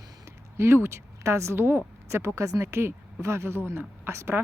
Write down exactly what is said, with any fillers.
Лють та зло – це показники Вавилона, а справді